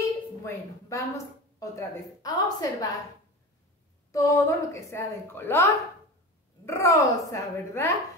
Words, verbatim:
Y bueno, vamos otra vez a observar todo lo que sea de color rosa, ¿verdad?